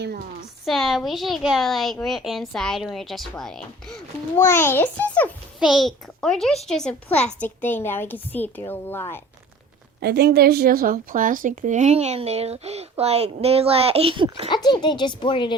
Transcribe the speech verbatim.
So we should go, like, we're inside and we're just floating. Wait, this is a fake, or there's just a plastic thing that we can see through a lot? I think there's just a plastic thing, and there's, like, there's, like, I think they just boarded it